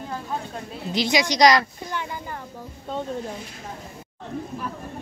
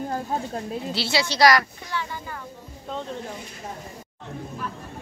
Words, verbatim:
दीदी सत श्री अकाल।